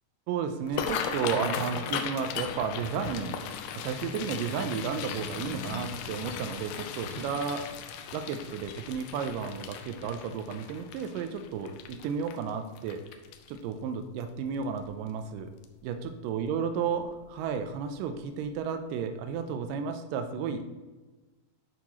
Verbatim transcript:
そうですね、ちょっとあの話聞いてもらって、やっぱデザイン、最終的にはデザインで選んだ方がいいのかなって思ったので、ちょっとシダラケットでテクニファイバーのラケットあるかどうか見てみて、それちょっと行ってみようかなって、ちょっと今度やってみようかなと思います。いや、ちょっといろいろと、はい、話を聞いていただいてありがとうございました。すごい